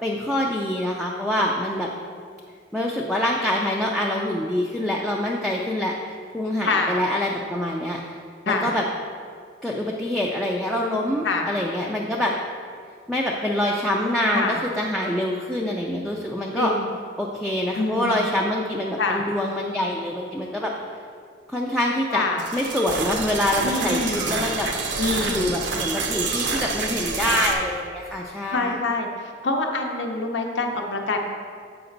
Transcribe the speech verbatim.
เป็นข้อดีนะคะเพราะว่ามันแบบมันรู้สึกว่าร่างกายภายนอกอ่ะเราหุ่นดีขึ้นและเรามั่นใจขึ้นและพุงหายไปแล้วอะไรแบบประมาณเนี้ยแล้วก็แบบเกิดอุบัติเหตุอะไรเงี้ยเราล้มอะไรเงี้ยมันก็แบบไม่แบบเป็นรอยช้ำนานก็คือจะหายเร็วขึ้นอะไรเงี้ยรู้สึกว่ามันก็โอเคนะคะเพราะว่ารอยช้ำบางทีมันแบบเป็นดวงมันใหญ่เลยบางทีมันก็แบบค่อนข้างที่จะไม่สวยนะเวลาเราใส่ชุดแล้วมันแบบมีดูแบบเหมือนแบบสีที่ที่แบบมันเห็นได้อะไรอย่างเงี้ยค่ะใช่ใช่เพราะว่าอันหนึ่งรู้ไหมการออกกำลังกาย